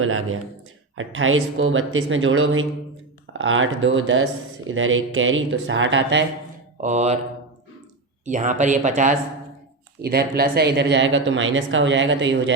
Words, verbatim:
आ गया। अट्ठाईस को बत्तीस में जोड़ो भाई, आठ दो दस, इधर एक कैरी तो साठ आता है। और यहाँ पर ये पचास इधर प्लस है, इधर जाएगा तो माइनस का हो जाएगा, तो ये हो जाएगा